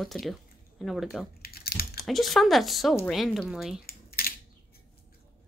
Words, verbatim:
what to do. I know where to go. I just found that so randomly.